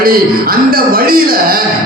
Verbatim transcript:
அந்த வழியில